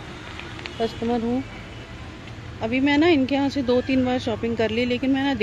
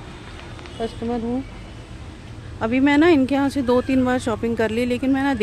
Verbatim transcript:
Customer हूँ। अभी मैं ना इनके यहाँ से दो तीन बार शॉपिंग कर ली, लेकिन मैं ना